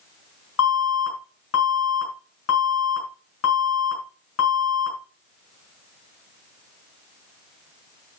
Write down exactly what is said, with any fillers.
(no speech)